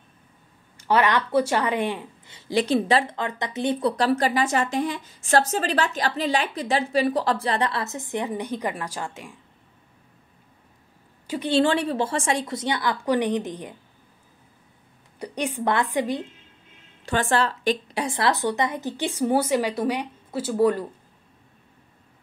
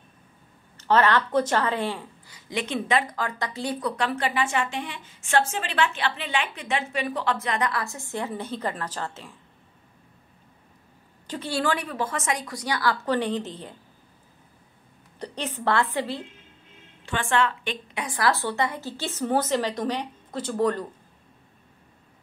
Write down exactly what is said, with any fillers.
और आपको चाह रहे हैं, लेकिन दर्द और तकलीफ को कम करना चाहते हैं। सबसे बड़ी बात कि अपने लाइफ के दर्द पेन को अब ज्यादा आपसे शेयर नहीं करना चाहते हैं, क्योंकि इन्होंने भी बहुत सारी खुशियां आपको नहीं दी है। तो इस बात से भी थोड़ा सा एक एहसास होता है कि किस मुंह से मैं तुम्हें कुछ बोलूं।